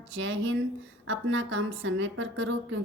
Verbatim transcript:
जय हिंद। अपना काम समय पर करो क्योंकि